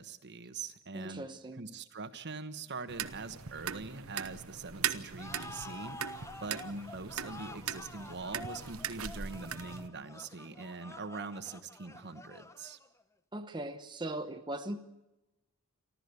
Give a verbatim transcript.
Estes, and Interesting. construction started as early as the seventh century B C, but most of the existing wall was completed during the Ming Dynasty in around the sixteen hundreds. Okay, so it wasn't